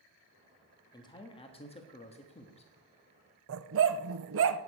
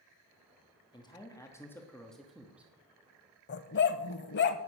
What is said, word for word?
Entire absence of corrosive fumes.